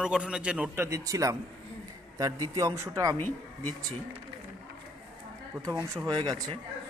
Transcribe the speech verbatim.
পুনর্গঠনের যে নোটটা দিচ্ছিলাম তার দ্বিতীয় অংশটা আমি দিচ্ছি। প্রথম অংশ হয়ে গেছে।